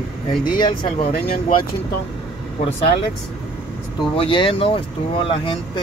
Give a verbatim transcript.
El día el salvadoreño en Washington por Salex estuvo lleno, estuvo la gente